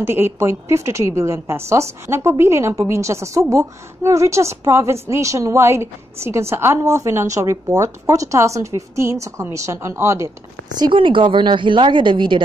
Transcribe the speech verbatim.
twenty-eight point five three billion pesos, nagpabilin ang probinsya sa Subo ng richest province nationwide sigon sa Annual Financial Report for two thousand fifteen sa Commission on Audit. Sigon ni Governor Hilario Davide